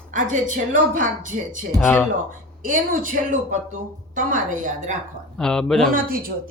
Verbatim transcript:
આ જે છેલ્લો ભાગ જે છે છેલ્લો એનું છેલ્લું પત્તું તમારે યાદ રાખવાનું. હું નથી જોતી.